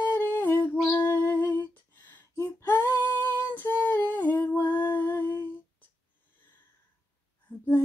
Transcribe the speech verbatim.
it white. You painted it white.